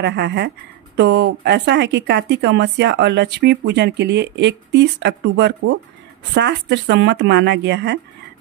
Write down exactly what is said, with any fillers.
रहा है। तो ऐसा है कि कार्तिक अमावस्या और लक्ष्मी पूजन के लिए इकतीस अक्टूबर को शास्त्र सम्मत माना गया है।